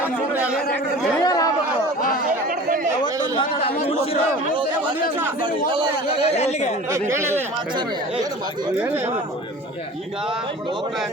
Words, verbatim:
ಈಗ